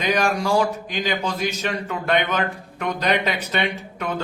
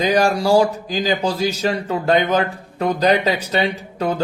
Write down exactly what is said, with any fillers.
They are not in a position to divert to that extent to the